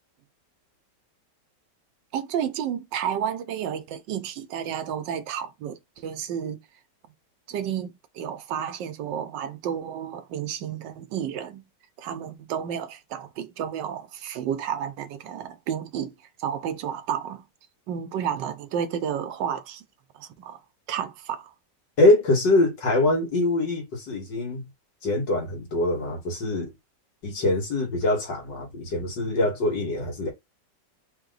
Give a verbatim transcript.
哎，最近台湾这边有一个议题，大家都在讨论，就是最近有发现说，蛮多明星跟艺人他们都没有去当兵，就没有服台湾的那个兵役，然后被抓到了。嗯，不晓得你对这个话题有没有什么看法？哎，可是台湾义务役不是已经减短很多了吗？不是以前是比较长吗？以前不是要做一年还是两？